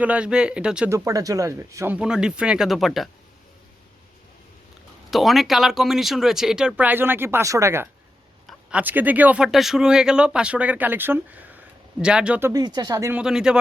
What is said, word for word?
চলে আসবে, এটা হচ্ছে দোপাট্টা চলে আসবে, সম্পূর্ণ ডিফারেন্ট একটা দোপাট্টা। তো অনেক কালার কম্বিনেশন রয়েছে। এটার প্রাইসও নাকি পাঁচশো টাকা। আজকে থেকে অফারটা শুরু হয়ে গেল, পাঁচশো টাকার কালেকশন, যার যত বি ইচ্ছা স্বাধীন মতো নিতে পারবে।